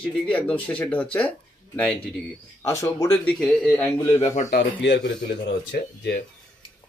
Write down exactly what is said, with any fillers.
Degree, একদম শেষেরটা হচ্ছে ninety degree. আসো বোর্ডের দিকে এই অ্যাঙ্গুলের ব্যাপারটা আরো ক্লিয়ার করে তুলে ধরা হচ্ছে যে